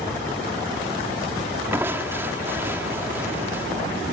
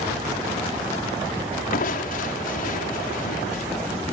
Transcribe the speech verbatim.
(no speech)